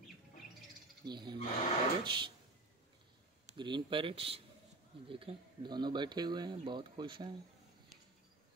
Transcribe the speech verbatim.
ये हैं हमारे पैरेट्स, ग्रीन पैरेट्स। देखें दोनों बैठे हुए हैं, बहुत खुश हैं।